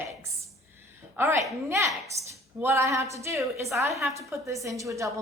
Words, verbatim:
eggs. All right, next, what I have to do is I have to put this into a double